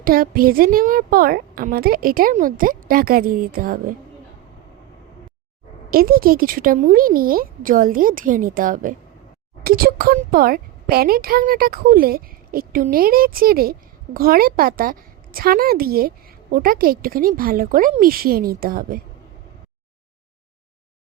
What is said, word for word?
এটা ভেজে নেওয়ার পর আমাদের এটার মধ্যে ঢাকা দিয়ে দিতে হবে। এদিকে কিছুটা মুড়ি নিয়ে জল দিয়ে ধুয়ে নিতে হবে। কিছুক্ষণ পর প্যানের ঢাকনাটা খুলে একটু নেড়ে চেড়ে ঘরে পাতা ছানা দিয়ে ওটাকে একটুখানি ভালো করে মিশিয়ে নিতে হবে।